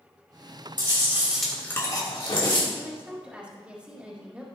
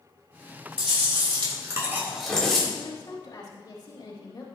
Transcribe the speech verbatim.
So next up to ask the attention and you know